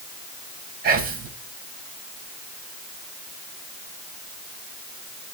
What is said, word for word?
F.